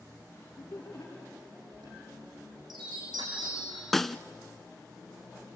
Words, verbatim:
(no speech)